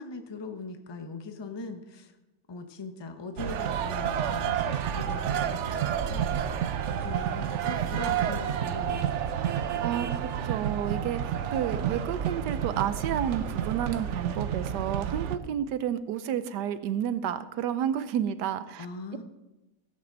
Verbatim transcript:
안에 들어보니까 여기서는 어 진짜 어디에 아 그쵸. 이게 그 외국인들도 아시안 구분하는 방법에서 한국인들은 옷을 잘 입는다. 그럼 한국인이다. 아.